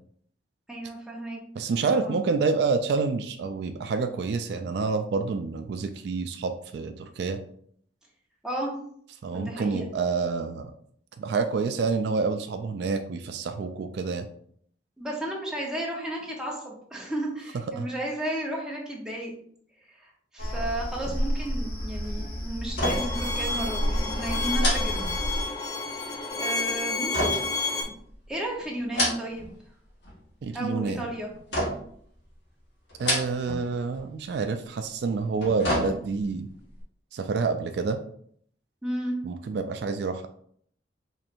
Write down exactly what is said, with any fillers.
ايوه فاهمك. بس مش عارف، ممكن ده يبقى تشالنج او يبقى حاجه كويسه يعني. انا اعرف برضو ان جوزك ليه صحاب في تركيا، اه ده فممكن حقيقة. يبقى تبقى حاجه كويسه يعني ان هو يقابل صحابه هناك ويفسحوك وكده يعني. بس انا مش عايزاه يروح هناك يتعصب. يعني مش عايزاه يروح هناك يتضايق. فخلاص ممكن يعني مش لازم تركيا المرة دي، ممكن عايزين نستجم. أم، ايه رأيك في اليونان طيب؟ او اليونان؟ ايطاليا؟ آه مش عارف، حاسس ان هو البلد دي سافرها قبل كده، امم. ممكن ما يبقاش عايز يروحها.